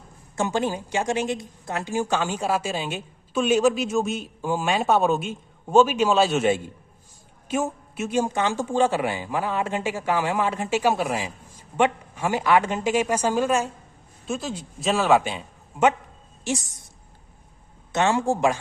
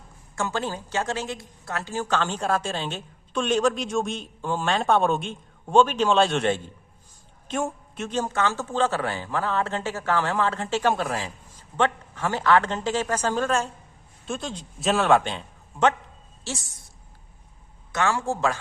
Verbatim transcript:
Company में क्या करेंगे कि कंटिन्यू काम ही कराते रहेंगे, तो लेबर भी, जो भी मैन पावर होगी वो भी डिमोलाइज हो जाएगी। क्यों? क्योंकि हम काम तो पूरा कर रहे हैं, हमारा आठ घंटे का काम है, हम आठ घंटे कम कर रहे हैं, बट हमें आठ घंटे का ही पैसा मिल रहा है, तो ये तो जनरल बातें हैं। बट इस काम को बढ़ा